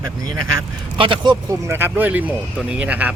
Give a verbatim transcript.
แบบนี้นะครับก็จะควบคุมนะครับด้วยรีโมทตัวนี้นะครับ